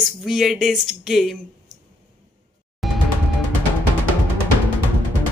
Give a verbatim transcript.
weirdest game.